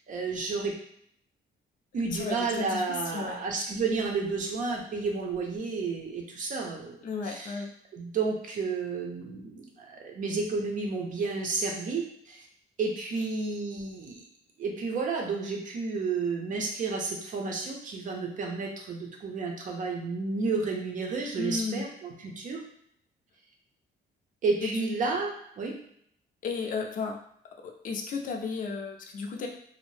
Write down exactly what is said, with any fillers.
Heu, j'aurais eu du Ça aurait mal été difficile, à à ouais. subvenir à mes besoins, à payer mon loyer et et tout ça, heu. Ouais, ouais. Donc hem, heu, mes économies m'ont bien servi et puis et puis voilà, donc j'ai pu, heu, m'inscrire à cette formation qui va me permettre de trouver un travail mieux rémunéré, je l'espère, Mmh. dans le futur. Et Et puis du là oui? Et heu, enfin, est-ce que tu avais, heu, parce que du coup tu es